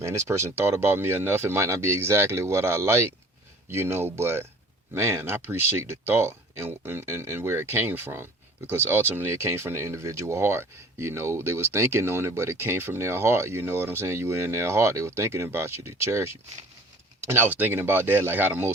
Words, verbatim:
man, this person thought about me enough. It might not be exactly what I like, you know, but man, I appreciate the thought and, and, and where it came from, because ultimately it came from the individual heart. You know, they was thinking on it, but it came from their heart. You know what I'm saying? You were in their heart. They were thinking about you, to cherish you. And I was thinking about that, like how the Most